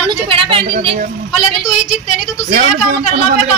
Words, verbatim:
चपेड़ा pan हले तो तुम जिते नहीं तो तुम काम करना